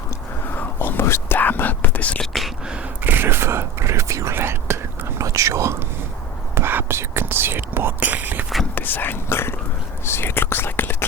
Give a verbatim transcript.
almost dam up this little river rivulet. I'm not sure. Perhaps you can see it more clearly from this angle. See, it looks like a little